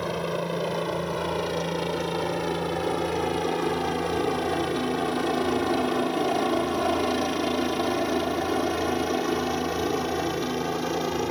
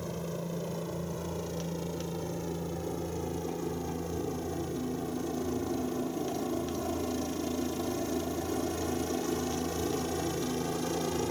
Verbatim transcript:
(no speech)